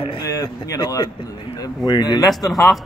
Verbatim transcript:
uh, you know, uh, less than half